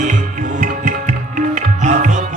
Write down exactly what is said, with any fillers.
(no speech)